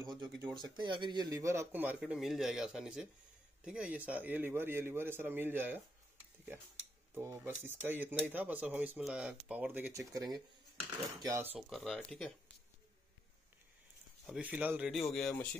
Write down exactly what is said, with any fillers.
हो जो कि जोड़ सकते हैं, या फिर ये लीवर आपको मार्केट में मिल जाएगा आसानी से। ठीक है, ये ये लीवर ये लीवर ये सारा मिल जाएगा। ठीक है, तो बस इसका ही इतना ही था। बस अब हम इसमें पावर देके चेक करेंगे क्या क्या शो कर रहा है। ठीक है, अभी फिलहाल रेडी हो गया है मशीन।